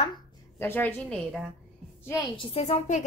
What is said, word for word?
da jardineira. Gente, vocês vão pegar